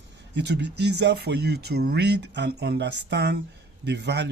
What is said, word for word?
it will be easier for you to read and understand the value